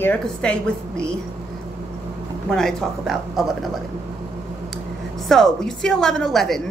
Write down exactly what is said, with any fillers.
Erica, stay with me when I talk about eleven eleven. So you see eleven eleven,